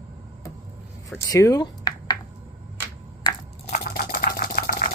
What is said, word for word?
for two.